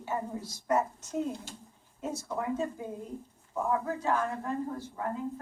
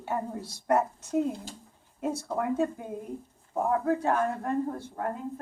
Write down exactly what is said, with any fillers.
and Respect team is going to be Barbara Donovan, who's running for